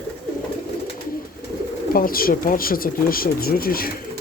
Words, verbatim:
Patrzę, patrzę, co tu jeszcze odrzucić.